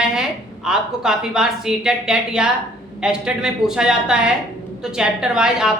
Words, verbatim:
है आपको काफ़ी बार सीटेट टेट या एस्टेट में पूछा जाता है, तो चैप्टर वाइज आप